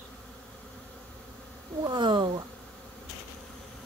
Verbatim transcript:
Whoa.